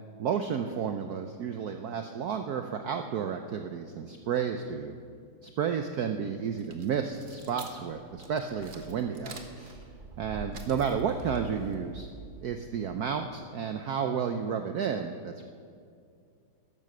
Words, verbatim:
Lotion formulas usually last longer for outdoor activities than sprays do. Sprays can be easy to miss spots with, especially if it's windy out. And no matter what kind you use, it's the amount and how well you rub it in that's